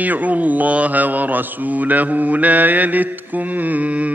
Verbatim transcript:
أطيعوا الله ورسوله لا يلتكم